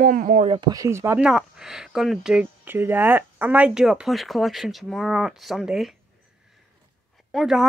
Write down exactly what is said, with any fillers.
want Mario plushies, but I'm not gonna do, do that. I might do a plush collection tomorrow, Sunday. Or not.